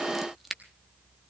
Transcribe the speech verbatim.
(no speech)